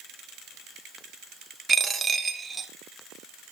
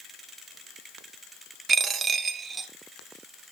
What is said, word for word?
(no speech)